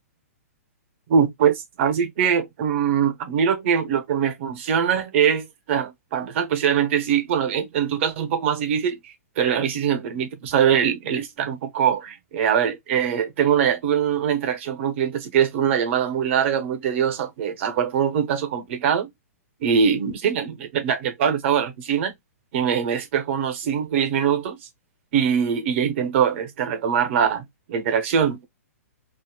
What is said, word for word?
Uh, pues así que mm, a mí lo que, lo que me funciona es, ah, para empezar, pues obviamente sí, bueno, en, en tu caso es un poco más difícil, pero a mí sí se me permite, pues, saber el, el estar un poco, eh, a ver, eh, tengo una, tuve un- una interacción con un cliente, si quieres, con una llamada muy larga, muy tediosa, de, tal cual fue un, un caso complicado, y sí, me, me, me, me paro, estaba a la oficina, y me, me despejo unos cinco diez minutos, y, y ya intento, este, retomar la, la interacción.